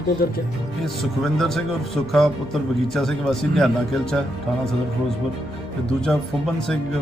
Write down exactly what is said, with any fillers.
ਇਹ ਸੁਖਵਿੰਦਰ ਸਿੰਘ ਉਰਫ ਸੁੱਖਾ ਪੁੱਤਰ ਬਗੀਚਾ ਸਿੰਘ ਵਾਸੀ ਨਿਹਾਨਾ ਕਿਲਚਾ ਥਾਣਾ ਸਦਰ ਫਿਰੋਜ਼ਪੁਰ ਤੇ ਦੂਜਾ ਫੁੰਬਨ ਸਿੰਘ